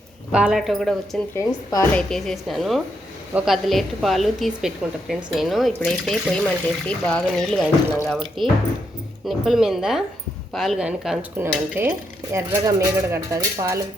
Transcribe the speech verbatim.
పాలాటో కూడా వచ్చింది ఫ్రెండ్స్. పాలు అయితే వేసేసినాను. ఒక అర్ధ లీటర్ పాలు తీసి పెట్టుకుంటాను ఫ్రెండ్స్ నేను. ఇప్పుడైతే పొయ్యి మంటేసి బాగా నీళ్లు కాంచుకున్నాం కాబట్టి నిప్పుల మీద పాలు కానీ కాంచుకున్నామంటే ఎర్రగా మేగడ కడుతుంది. పాలు